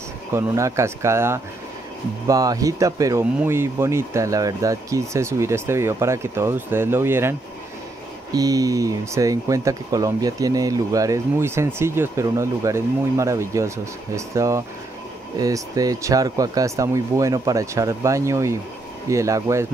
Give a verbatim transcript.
con una cascada bajita pero muy bonita. La verdad quise subir este video para que todos ustedes lo vieran y se den cuenta que Colombia tiene lugares muy sencillos pero unos lugares muy maravillosos. Esto, este charco acá está muy bueno para echar baño y, y el agua es